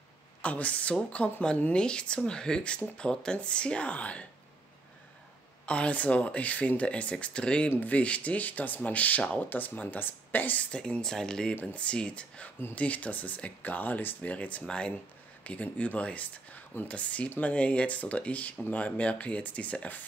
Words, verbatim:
Aber so kommt man nicht zum höchsten Potenzial. Also ich finde es extrem wichtig, dass man schaut, dass man das Beste in sein Leben zieht und nicht, dass es egal ist, wer jetzt mein Gegenüber ist. Und das sieht man ja jetzt, oder ich merke jetzt diese Erfahrung.